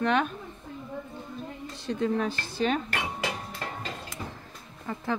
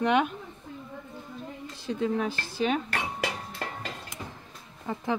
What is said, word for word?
na siedemnaście, a ta